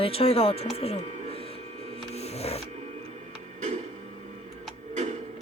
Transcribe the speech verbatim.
내 차에다가 청소 좀.